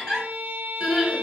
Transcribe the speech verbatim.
(no speech)